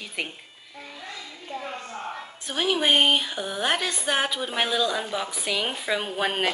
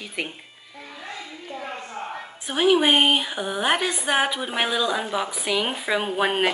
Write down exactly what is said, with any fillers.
you think? So anyway, that is that with my little unboxing from One Next